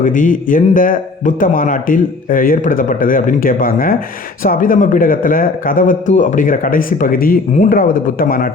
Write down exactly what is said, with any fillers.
பகுதி எந்த புத்த மாநாட்டில் ஏற்படுத்தப்பட்டது அப்படின்னு கேட்பாங்க. ஸோ அபிதம்ம பீடகத்தில் கதவத்து அப்படிங்கிற கடைசி பகுதி மூன்றாவது புத்த மாநாட்டில்